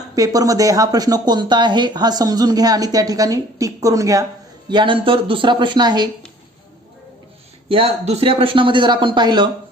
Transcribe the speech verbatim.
पेपरमध्ये हा प्रश्न कोणता आहे हा समजून घ्या आणि त्या ठिकाणी टिक करून घ्या. यानंतर दुसरा प्रश्न आहे. या दुसऱ्या प्रश्नामध्ये जर आपण पाहिलं